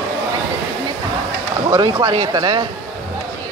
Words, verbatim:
Agora um e quarenta, né?